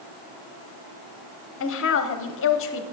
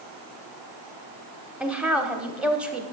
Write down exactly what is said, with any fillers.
And how have you ill-treated